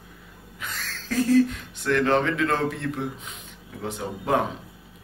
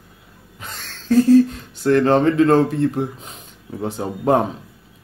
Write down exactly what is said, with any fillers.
So you know, I do know people. Because of bam.